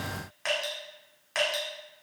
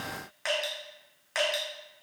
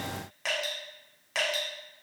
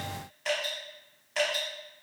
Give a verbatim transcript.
(no speech)